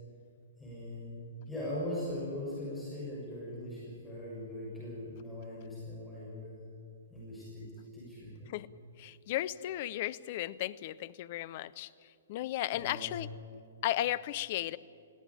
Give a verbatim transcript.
And yeah, I was uh, I was gonna say that your English is very very good. Now I understand why you're an English te- teacher. You know. Yours too, yours too, and thank you, thank you very much. No, yeah, and Yeah. actually, I, I appreciate it.